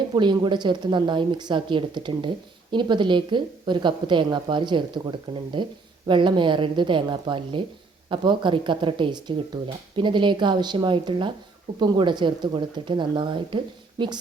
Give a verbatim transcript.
പുളിയും കൂടെ ചേർത്ത് നന്നായി മിക്സാക്കി എടുത്തിട്ടുണ്ട്. ഇനിയിപ്പോൾ ഇതിലേക്ക് ഒരു കപ്പ് തേങ്ങാപ്പാൽ ചേർത്ത് കൊടുക്കുന്നുണ്ട്. വെള്ളം ഏറരുത് തേങ്ങാപ്പാലിൽ, അപ്പോൾ കറിക്ക് അത്ര ടേസ്റ്റ് കിട്ടൂല. പിന്നെ ഇതിലേക്ക് ആവശ്യമായിട്ടുള്ള ഉപ്പും കൂടെ ചേർത്ത് കൊടുത്തിട്ട് നന്നായിട്ട് മിക്സ്